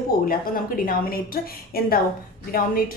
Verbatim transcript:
പോവില്ല. അപ്പോൾ നമുക്ക് ഡിനോമിനേറ്റർ എന്താവും? ഡിനോമിനേറ്റർ